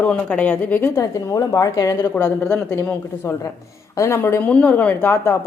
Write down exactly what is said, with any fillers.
ஒன்றும் கிடையாது. வெகுளித்தனத்தின் மூலம் வாழ்க்கை இழந்துடக்கூடாதுன்றதை நான் தெளிவாக உங்ககிட்ட சொல்கிறேன். அதாவது நம்மளுடைய முன்னோர்கள் தாத்தா